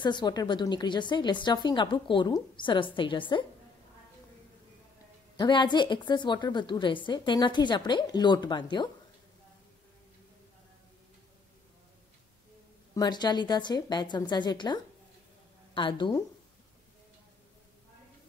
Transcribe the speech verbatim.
Access water બધું નીકળી જશે એટલે સ્ટફિંગ આપણું કોરું સરસ થઈ જશે. હવે આ જે એક્સેસ વોટર બધું રહેશે તેનાથી જ આપણે લોટ બાંધ્યો. મરચાં લીધા છે બે ચમચા જેટલા, આદુ,